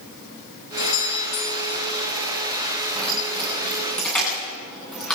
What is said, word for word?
(no speech)